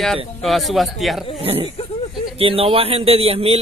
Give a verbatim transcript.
Toda su bastiar. Que no bajen de diez mil.